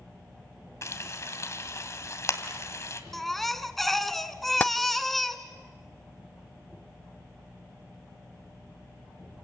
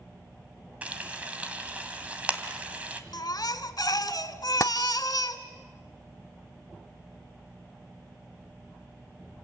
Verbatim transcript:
(no speech)